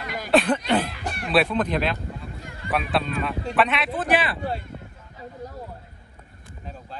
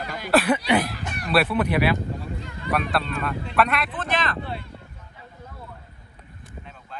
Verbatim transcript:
mười phút một hiệp em. Còn tầm còn hai phút nhá.